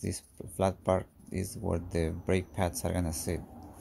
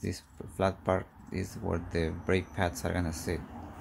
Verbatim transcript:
This flat part is where the brake pads are gonna sit.